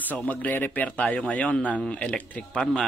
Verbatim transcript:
So magre-repair tayo ngayon ng electric fan.